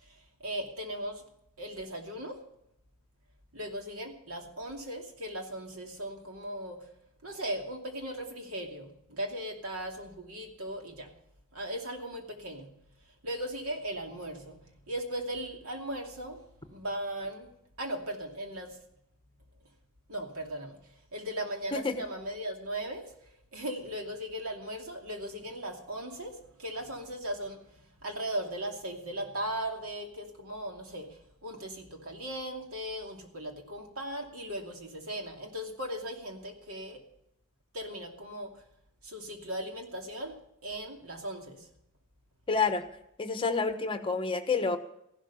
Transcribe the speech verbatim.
Eh, tenemos el desayuno, luego siguen las onces, que las onces son como, no sé, un pequeño refrigerio, galletas, un juguito y ya, es algo muy pequeño. Luego sigue el almuerzo, y después del almuerzo van, ah no, perdón, en las, no, perdóname, el de la mañana se llama medias nueves, luego sigue el almuerzo, luego siguen las onces, que las onces ya son alrededor de las seis de la tarde, que es como, no sé, un tecito caliente, un chocolate con pan, y luego sí se cena. Entonces por eso hay gente que termina como su ciclo de alimentación en las onces. Claro, esa ya es la última comida, qué loco.